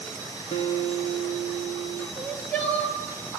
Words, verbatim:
(no speech)